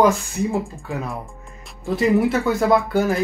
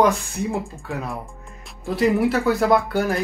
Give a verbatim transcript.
acima pro canal. Então tem muita coisa bacana aí.